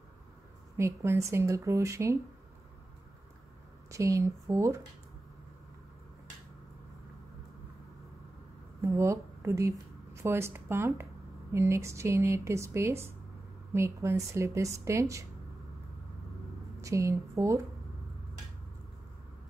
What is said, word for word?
make one single crochet, chain four, work to the first part. In next chain eight space, make one slip stitch, chain four,